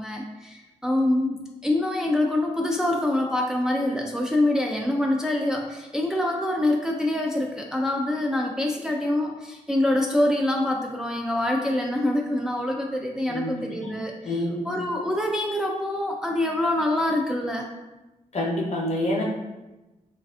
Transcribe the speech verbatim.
அம் இன்னும் எங்களுக்கு ஒண்ணும் புதுசா ஒருத்தவங்கள பார்க்குற மாரி இல்ல. சோஷியல் மீடியா என்ன பண்ணுச்சோ இல்லையோ, எங்கள வந்து ஒரு நெருக்கத்திலேயே வச்சிருக்கு. அதாவது நாங்க பேசிக்காட்டியும் எங்களோட ஸ்டோரிலாம் பார்த்துக்குறோம். எங்க வாழ்க்கையில என்ன நடக்குதுன்னு அவளுக்கும் தெரியுது, எனக்கும் ம். தெரியுது. ம். ஒரு உதவிங்கிறப்போ அது எவ்வளோ நல்லா இருக்குல்ல. கண்டிப்பாங்க. ஏன்னா